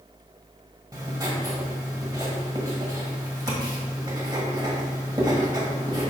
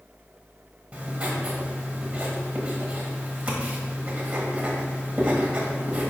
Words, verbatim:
(no speech)